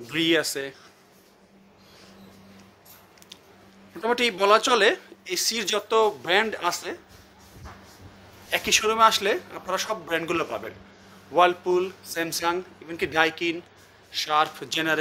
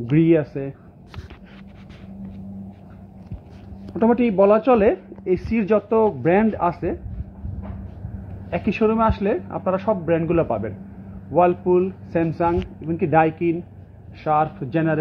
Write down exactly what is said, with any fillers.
Gree আছে, মোটামুটি বলা চলে এসির যত ব্র্যান্ড আছে একই শোরুমে আসলে আপনারা সব ব্র্যান্ডগুলো পাবেন। ওয়ার্লপুল, স্যামসাং, এমনকি ডাইকিন, শার্প, জেনারেল